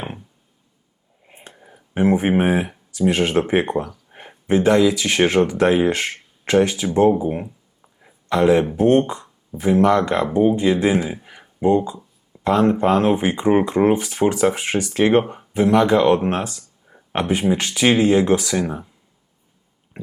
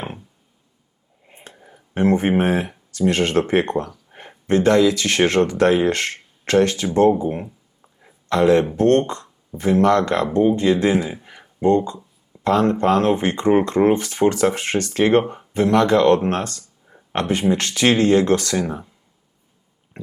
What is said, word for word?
My mówimy, zmierzasz do piekła. Wydaje ci się, że oddajesz cześć Bogu, ale Bóg wymaga, Bóg jedyny, Bóg, Pan Panów i Król Królów, Stwórca wszystkiego, wymaga od nas, abyśmy czcili Jego Syna.